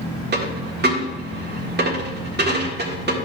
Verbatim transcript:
(no speech)